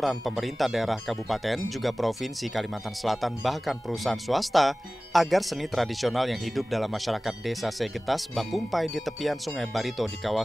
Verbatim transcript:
peran pemerintah daerah kabupaten, juga Provinsi Kalimantan Selatan, bahkan perusahaan swasta, agar seni tradisional yang hidup dalam masyarakat desa Segetas Bakumpai di tepian Sungai Barito di kawasan